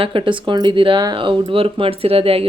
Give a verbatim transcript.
ಕಟ್ಟಿಸ್ಕೊಂಡಿದ್ದೀರಾ wood work ಮಾಡಿಸಿರೋದೇ ಆಗಿ